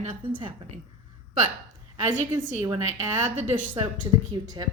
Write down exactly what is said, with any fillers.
Nothing's happening. But as you can see, when I add the dish soap to the Q-tip,